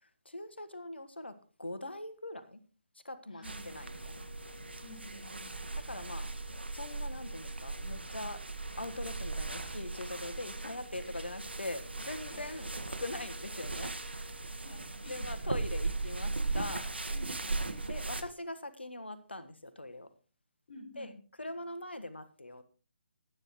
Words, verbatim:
駐車場におそらくごだいぐらいしか止まってないみたいな。だからまあそんななんていうんですか、めっちゃアウトレットみたいな大きい駐車場でいっぱいあってとかじゃなくて全然少ないんですよね。でまあトイレ行きました。で私が先に終わったんですよ、トイレを。で車の前で待ってよ